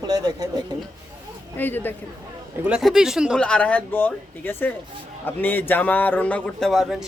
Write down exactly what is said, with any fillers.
খুলে দেখাই দেখেন এই যে দেখেন এগুলা খুবই সুন্দর ফুল আড়াই হাত বড় ঠিক আছে আপনি জামা রান্না করতে পারবেন